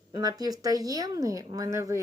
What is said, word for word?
напівтаємний в мене вийшов.